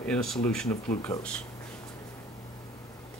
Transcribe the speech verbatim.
in a solution of glucose.